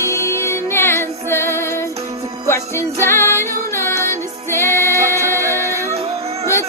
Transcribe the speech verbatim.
An answer to questions I don't understand. But